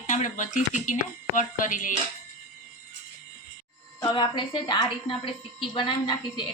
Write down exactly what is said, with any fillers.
આપણે બધી સિક્કીને કટ કરી લઈએ. તો હવે આપણે છે આ રીતના આપણે સિક્કી બનાવી નાખી છે.